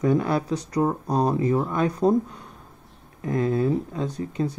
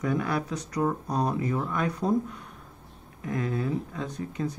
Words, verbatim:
then App Store on your iPhone, and as you can see